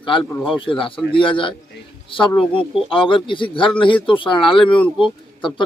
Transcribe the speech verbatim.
काल प्रभाव से राशन दिया जाए सब लोगों को। अगर किसी घर नहीं तो शरणालय में उनको तब तक